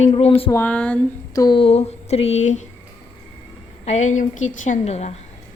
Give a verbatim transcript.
Rooms one, two, three. Ayan yung kitchen nila.